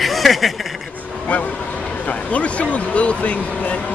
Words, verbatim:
Well, go ahead. What are some of the little things that